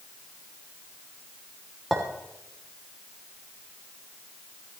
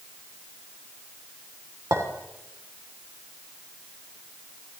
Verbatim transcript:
(no speech)